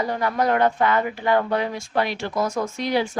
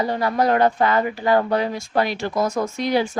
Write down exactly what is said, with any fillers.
நம்மளோட ஃபேவரட் எல்லாம் ரொம்பவே மிஸ் பண்ணிட்டு இருக்கோம். So serials